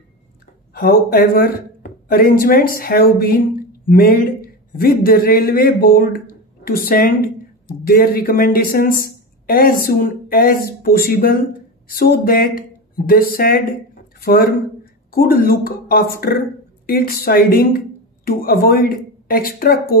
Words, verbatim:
However, arrangements have been made with the Railway Board to send their recommendations as soon as possible so that the said firm could look after its siding to avoid extra cost.